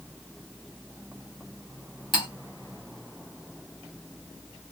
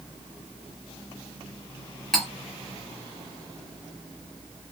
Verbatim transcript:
(no speech)